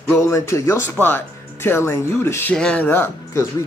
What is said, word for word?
roll into your spot telling you to shut up because we